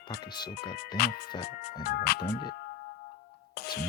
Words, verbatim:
Pockets so goddamn fat, I ain't gonna bring it to me.